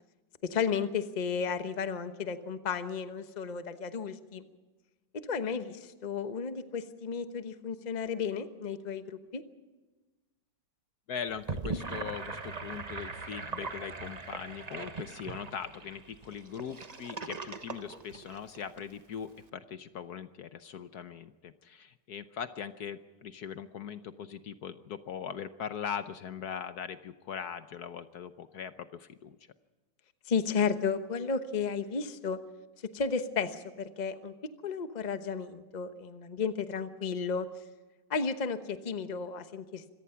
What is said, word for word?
specialmente se arrivano anche dai compagni e non solo dagli adulti. E tu hai mai visto uno di questi metodi funzionare bene nei tuoi gruppi? Bello anche questo questo punto del feedback dai compagni. Comunque sì, ho notato che nei piccoli gruppi chi è più timido spesso, no, si apre di più e partecipa volentieri, assolutamente. E infatti anche ricevere un commento positivo dopo aver parlato sembra dare più coraggio, alla volta dopo crea proprio fiducia. Sì, certo, quello che hai visto succede spesso perché un piccolo incoraggiamento e un ambiente tranquillo aiutano chi è timido a sentirsi